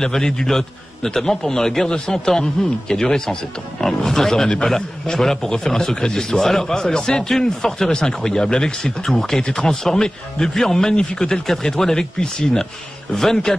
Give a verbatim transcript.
la vallée du Lot, notamment pendant la guerre de Cent Ans, mmh. qui a duré cent sept ans. Hein, ça, on n'est pas là. Je suis pas là pour refaire un secret d'histoire. Alors, c'est une forteresse incroyable avec ses tours qui a été transformée depuis en magnifique hôtel quatre étoiles avec piscine. vingt-quatre